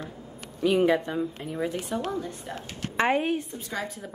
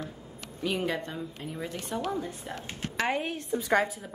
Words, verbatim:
You can get them anywhere they sell wellness stuff. I subscribe to the